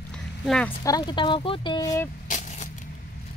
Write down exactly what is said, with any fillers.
Nah, sekarang kita mau kutip.